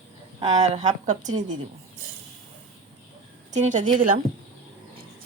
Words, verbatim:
আর half cup চিনি দিয়ে দেব। চিনিটা দিয়ে দিলাম।